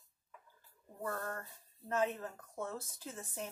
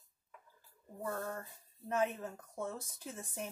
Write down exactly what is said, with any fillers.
were not even close to the same